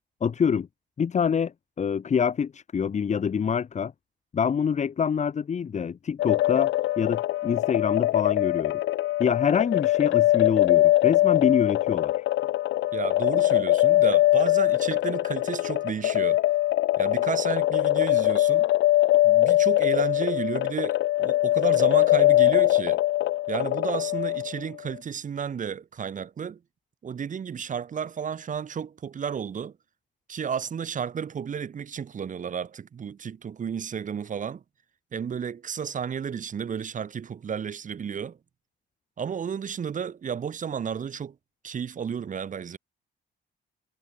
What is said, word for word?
Atıyorum bir tane e, kıyafet çıkıyor bir ya da bir marka. Ben bunu reklamlarda değil de TikTok'ta ya da Instagram'da falan görüyorum. Ya herhangi bir şeye asimile oluyorum. Resmen beni yönetiyorlar. Ya doğru söylüyorsun da bazen içeriklerin kalitesi çok değişiyor. Ya birkaç saniyelik bir video izliyorsun. Bir çok eğlenceli geliyor. Bir de o, o kadar zaman kaybı geliyor ki. Yani bu da aslında içeriğin kalitesinden de kaynaklı. O dediğin gibi şarkılar falan şu an çok popüler oldu. Ki aslında şarkıları popüler etmek için kullanıyorlar artık bu TikTok'u, Instagram'ı falan. Hem böyle kısa saniyeler içinde böyle şarkıyı popülerleştirebiliyor. Ama onun dışında da ya boş zamanlarda da çok keyif alıyorum ya ben